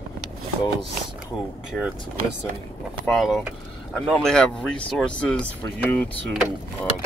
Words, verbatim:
those who care to listen or follow. I normally have resources for you to uh,